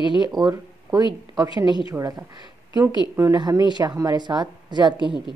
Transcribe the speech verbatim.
लिए और कोई ऑप्शन नहीं छोड़ा था, क्योंकि उन्होंने हमेशा हमारे साथ ज्यादतियां ही की।